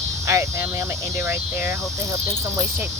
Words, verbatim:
All right, family, I'm gonna end it right there. I hope they helped in some way, shape,